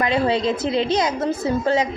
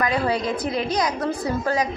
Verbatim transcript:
বারে হয়ে গেছি রেডি। একদম সিম্পল একটা